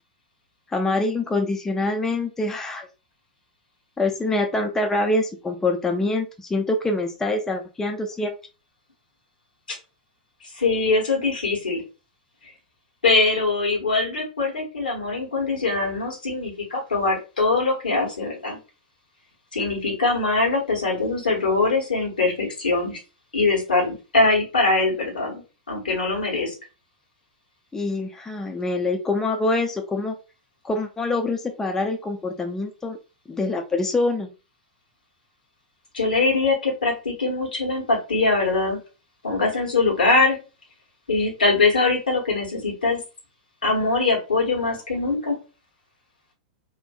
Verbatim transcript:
Amar incondicionalmente, a veces me da tanta rabia su comportamiento, siento que me está desafiando siempre. Sí, eso es difícil, pero igual recuerde que el amor incondicional no significa probar todo lo que hace, ¿verdad? Significa amarlo a pesar de sus errores e imperfecciones y de estar ahí para él, ¿verdad? Aunque no lo merezca. Y, ay, Mela, ¿y cómo hago eso? ¿Cómo, cómo logro separar el comportamiento de la persona? Yo le diría que practique mucho la empatía, ¿verdad? Póngase en su lugar. Eh, tal vez ahorita lo que necesita es amor y apoyo más que nunca.